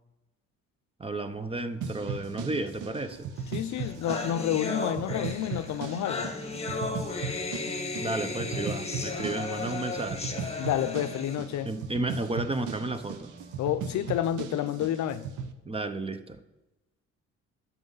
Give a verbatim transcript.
Hablamos dentro de unos días, ¿te parece? Sí, sí, no- nos reunimos ahí, nos reunimos y nos tomamos algo. Dale, pues, si va. Me escribes, me mandas un mensaje. Dale, pues, feliz noche. Y, y me, acuérdate de mostrarme la foto. Oh, sí, te la mando, te la mando de una vez. Dale, listo.